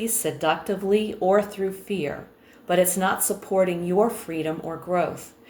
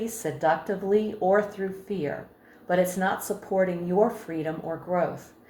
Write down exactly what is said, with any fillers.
seductively or through fear, but it's not supporting your freedom or growth.